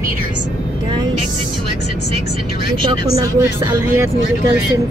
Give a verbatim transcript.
meters. Guys, exit to exit six and direction dito ako nag-work sa Al Hayat Medical Center.